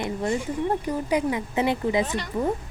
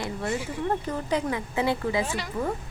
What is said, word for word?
ಹೇಳ್ಬೋದು. ತುಂಬ ಕ್ಯೂಟಾಗಿ ನಗ್ತಾನೆ ಕೂಡ ಸಿಪ್ಪು.